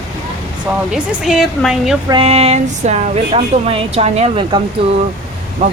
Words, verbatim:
So this is it, my new friends. Uh, welcome to my channel. Welcome to